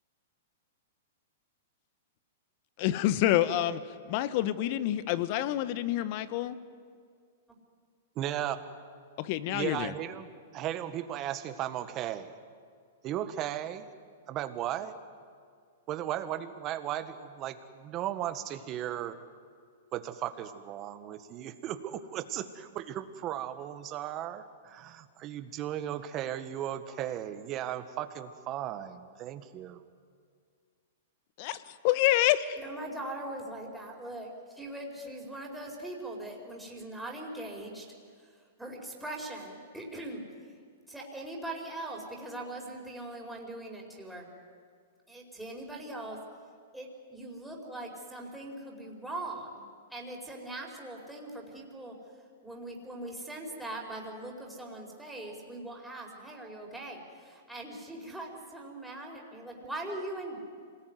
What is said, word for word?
So, um, Michael, did we didn't hear? Was I the only one that didn't hear Michael? No. Okay, now yeah, you're there. I hate, it, I hate it when people ask me if I'm okay. Are you okay? About what? What? Why? Why? Do you, why? Why? Do, like, no one wants to hear what the fuck is wrong with you. What's what your problems are? Are you doing okay? Are you okay? Yeah, I'm fucking fine. Thank you. Okay. You know, my daughter was like that. Look, she would, she's one of those people that when she's not engaged, her expression to anybody else, because I wasn't the only one doing it to her, it, to anybody else, it you look like something could be wrong. And it's a natural thing for people when we when we sense that by the look of someone's face, we will ask, hey, are you okay? And she got so mad at me, like, why do you and